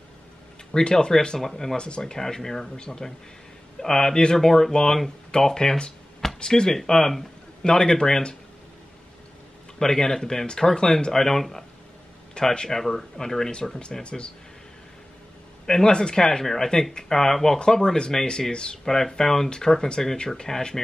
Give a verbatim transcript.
Retail thrifts, unless it's like cashmere or something. Uh, these are more long golf pants. Excuse me. Um, not a good brand. But again, at the bins. Kirkland, I don't touch ever under any circumstances. Unless it's cashmere. I think, uh, well, Club Room is Macy's, but I've found Kirkland Signature cashmere